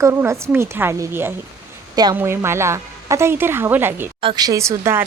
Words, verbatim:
करूनच मी इथे आलेली आहे, त्यामुळे मला आता इथे राहावं लागेल. अक्षयसुद्धा